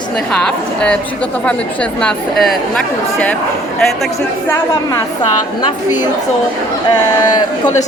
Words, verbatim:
Haft przygotowany przez nas na kursie, także cała masa na filcu, koleżanki